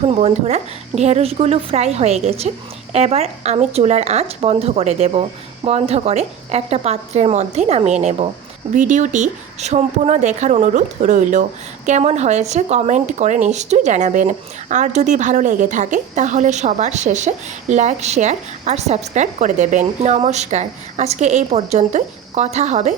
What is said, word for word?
এখন বন্ধুরা ঢেঁড়সগুলো ফ্রাই হয়ে গেছে। এবার আমি চুলার আঁচ বন্ধ করে দেব। বন্ধ করে একটা পাত্রের মধ্যে নামিয়ে নেব। ভিডিওটি সম্পূর্ণ দেখার অনুরোধ রইল। কেমন হয়েছে কমেন্ট করে নিশ্চয়ই জানাবেন। আর যদি ভালো লেগে থাকে তাহলে সবার শেষে লাইক, শেয়ার আর সাবস্ক্রাইব করে দেবেন। নমস্কার, আজকে এই পর্যন্তই। কথা হবে